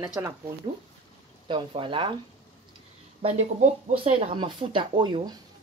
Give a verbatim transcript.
Nachana pondu. Donc voilà. Bande ko bo bo saila mafuta oyo